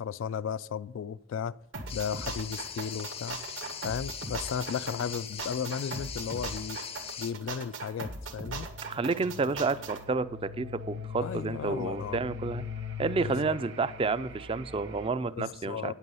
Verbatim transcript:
خرسانة بقى صب وبتاع، ده حديد ستيل وبتاع، فاهم؟ بس انا في الاخر حابب ابقى مانجمنت اللي هو بي بيبلان الحاجات، فاهمني؟ خليك انت يا باشا قاعد في مكتبك وتكييفك وبتخطط ايوه انت هو ده وبتعمل كل حاجه. ايه اللي يخليني انزل تحت يا عم في الشمس وامرمط نفسي ومش بالظبط. عارف